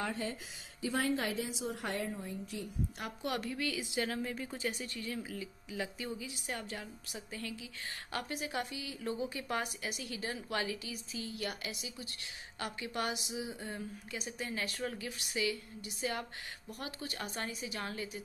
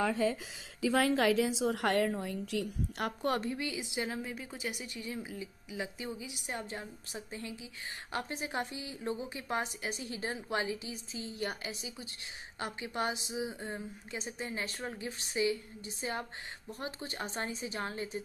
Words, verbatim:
है divine guidance और higher knowing की। आपको अभी भी इस जन्म में भी कुछ ऐसी चीजें लगती होगी जिससे आप जान सकते हैं कि आप में से काफी लोगों के पास ऐसी हिडन क्वालिटीज थी या ऐसे कुछ आपके पास कह सकते हैं नेचुरल गिफ्ट्स थे जिससे आप बहुत कुछ आसानी से जान लेते थे।